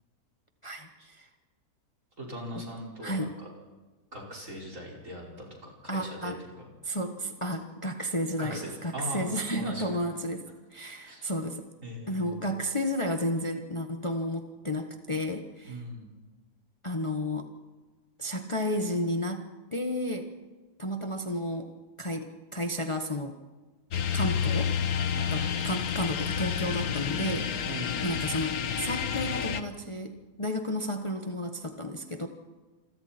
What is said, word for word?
はい。それ旦那さんとははい。なんか学生時代に出会ったとか、会あ、社でとあ、か、そう、あ、学生時代です。学生、学生時ああ、代の友同じく。達です。そうです。あの、ええ学生時代は全然何とも思ってなくて、うん、あの、社会人になって、たまたまその会、会社がその関東だ、か関東とか東京だったので、おうまあなんかそのサークルの友達、大学のサークルの友達だったんですけど、